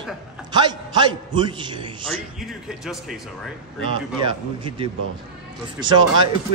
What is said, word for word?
Hi, hi. Are you, you do just queso, right? Or you uh, do both? Yeah, we could do both. Let's do so both. I, if we